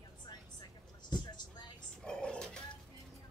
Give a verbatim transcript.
Outside, second, let's stretch legs.